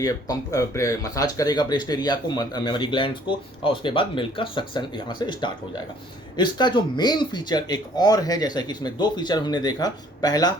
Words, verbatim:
ये pump massage करेगा breast area को, मेमोरी ग्लैंड्स को, और उसके बाद मिल्क का सक्शन यहाँ से स्टार्ट हो जाएगा। इसका जो मेन फीचर एक और है, जैसा कि इसमें दो फीचर हमने देखा, पहला